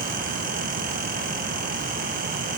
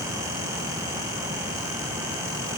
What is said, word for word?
(no speech)